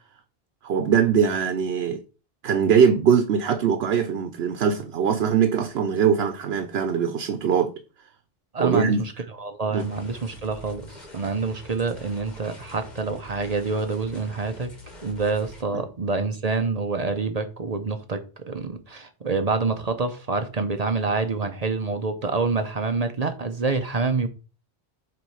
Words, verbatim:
هو بجد يعني كان جايب جزء من حياته الواقعيه في الم- في المسلسل. هو اصلا احمد مكي اصلا غيره فعلا حمام فعلا اللي بيخش بطولات. انا ما عنديش وبيعمل. مشكله والله، ما عنديش مشكله خالص. انا عندي مشكله ان انت حتى لو حاجه دي واخده جزء من حياتك، ده يا اسطى ده انسان وقريبك وابن اختك. أم، بعد ما اتخطف عارف كان بيتعامل عادي وهنحل الموضوع بتاع اول ما الحمام مات. لا، ازاي الحمام